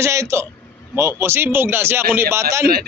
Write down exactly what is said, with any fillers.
Siya ito. Mo, mosibog na siya kung ibatan.